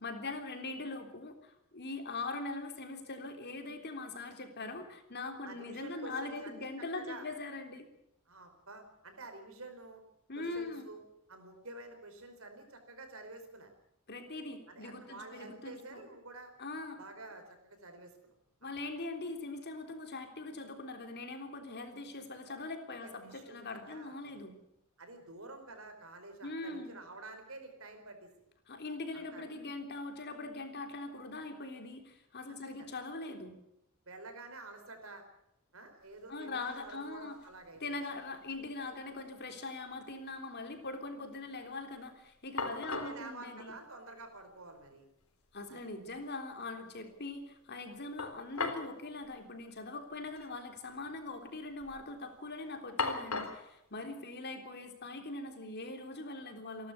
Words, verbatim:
మధ్యాహ్నం రెండింటిలోపు ఈ ఆరు నెలల సెమిస్టర్‌లో ఏదైతే మా సార్ చెప్పారో, నాకు ఆ నిజంగా రివిజన్ నాలుగు, క్వెషన్స్ ఐదు అన్నీ గంటల్లో చక్కగా చెప్పేసారండి. ఆ! అబ్బా! అంటే ఆ రివిజను, హ్మ్. క్వెషన్సు, ఆ ముఖ్యమైన క్వెషన్స్ అన్నీ చక్కగా చదివేసుకున్నారు. ప్రతీదీ. అది ఇది అంటే వాళ్ళు గుర్తుంచుకో, ఇది హెల్ప్ చేశారు. గుర్తుంచుకో. నువ్వు కూడా ఆ! బాగా చక్కగా చదివేసుకున్నావు. వాళ్ళేంటి అంటే ఈ సెమిస్టర్ మొత్తం కొంచెం యాక్టివ్‌గా చదువుకున్నారు కదా! నేనేమో కొంచెం హెల్త్ ఇష్యూస్ వల్ల చదవలేకపోయాను. హెల్త్ సబ్జెక్ట్ ఇష్యూస్ నాకు వల్ల అర్థం కాలేదు. అది దూరం కదా! కాలేజు అక్కడి హ్మ్. నుంచి రావడానికే నీకు టైం పట్టేసింది. ఆ! ఇంటికెళ్ళేటప్పటికి అంతాను. గంట, వచ్చేటప్పటికి గంట అట్లా నాకు వృధా అయిపోయేది. అసలు అంతే సరిగ్గా కదా! చదవలేదు. వెళ్ళగానే అలసట. ఆ! ఏదో ఆ! తినేసి రాగా ఆ! పడుకోవడం తినగా అలాగయిపోయింది. ర ఇంటికి రాగానే కొంచెం ఫ్రెష్ అయ్యామా, తిన్నామా, మళ్ళీ పడుకొని పొద్దున్నే లెగవాలి కదా! ఇక అదే పొద్దున్నే అవుతూ లేవాలి ఉండేది. కదా! తొందరగా పడుకోవాలి మరి. అసలు నిజంగా ఆళ్ళు చెప్పి ఆ ఎగ్జామ్‌లో అందరికి ఒకేలాగా ఇప్పుడు నేను చదవకపోయినా గాని వాళ్ళకి సమానంగా ఒకటి, రెండు మార్కులు తక్కువలోనే నాకొచ్చేదండి. మరి ఫెయిల్ అయిపోయే స్థాయికి నేనసలు ఏ రోజు వెళ్ళలేదు వాళ్ళ వల్ల.